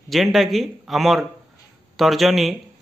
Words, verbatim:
जेनटा कि आमर तर्जनी